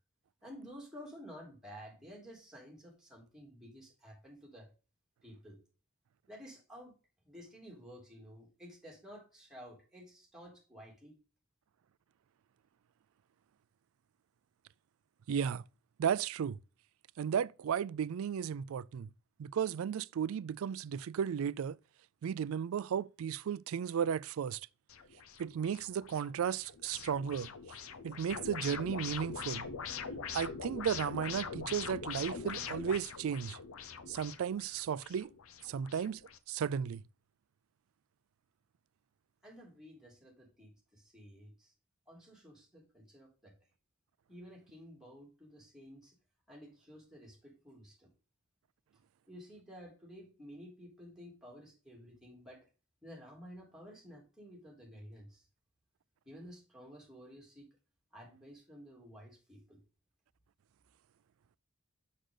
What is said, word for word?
And those flaws are not bad, they are just signs of something big has happened to the people. That is how destiny works, you know. It does not shout, it starts quietly. Yeah, that's true. And that quiet beginning is important because when the story becomes difficult later, we remember how peaceful things were at first. It makes the contrast stronger. It makes the journey meaningful. I think the Ramayana teaches that life will always change, sometimes softly, sometimes suddenly. And the way Dasratha teaches the sage also shows the culture of that time. Even a king bowed to the saints and it shows the respect for wisdom. You see that today many people think power is everything, but in the Ramayana, power is nothing without the guidance. Even the strongest warriors seek advice from the wise people.